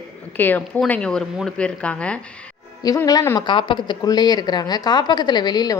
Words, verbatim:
K பூனைங்க ஒரு மூணு பேர் இருக்காங்க. இவங்களாம் நம்ம காப்பகத்துக்குள்ளேயே இருக்கிறாங்க. காப்பகத்தில் வெளியில்